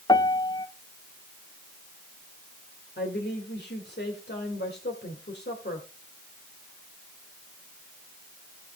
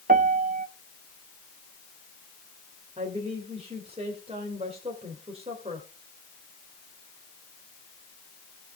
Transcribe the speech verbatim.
I believe we should save time by stopping for supper.